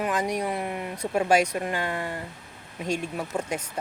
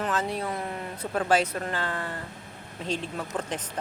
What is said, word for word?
Yung ano yung supervisor na mahilig magprotesta.